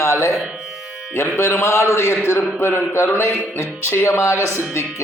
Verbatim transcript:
எம்பெருமானுடைய திருப்பெருங்கருணை நிச்சயமாக சித்திக்கும்.